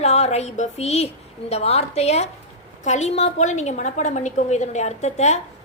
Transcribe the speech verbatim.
லா ரைப ஃபீஹ் இந்த வார்த்தையை கலிமா போல நீங்கள் மனப்பாடம் பண்ணிக்கோங்க. இதனுடைய அர்த்தத்தை